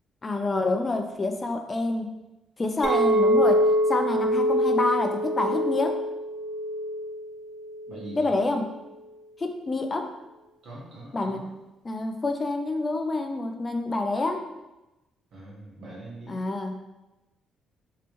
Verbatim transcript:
À rồi đúng rồi, phía sau em. Phía sau em đúng rồi. Sau này năm hai không hai ba là chị thích bài Hit Me Up. Bài gì Biết bài vậy? đấy không? Hit Me Up. Bài mà à, phôi cho em những lúc em một mình. Bài đấy á. À, bài đấy em biết. À